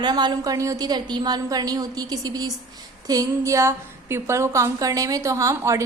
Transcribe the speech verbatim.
मालूम करनी होती, तरतीब मालूम करनी होती किसी भी थिंग या पीपल को काउंट करने में, तो हम ऑर्डिनल